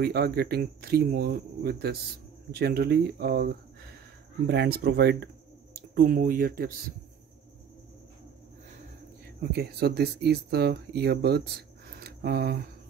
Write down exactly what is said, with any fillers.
We are getting three more with this. Generally uh, brands provide two more ear tips. Okay, so this is the earbuds. Uh,